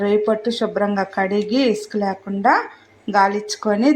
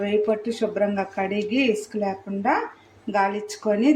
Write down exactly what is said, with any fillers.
వేపట్టు శుభ్రంగా కడిగి ఇసుక లేకుండా గాలిచ్చుకొని